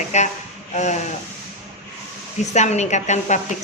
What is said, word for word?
mereka uh, bisa meningkatkan public